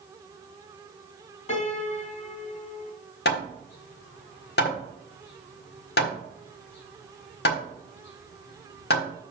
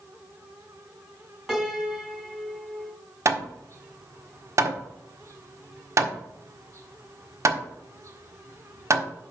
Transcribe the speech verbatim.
(no speech)